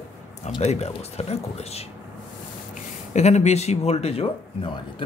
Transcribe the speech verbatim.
আমরা এই ব্যবস্থাটা করেছি। এখানে বেশি ভোল্টেজও নেওয়া যেতে